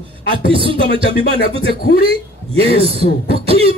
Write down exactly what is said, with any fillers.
atisunza amajambo Imana yavuze kuri Yesu.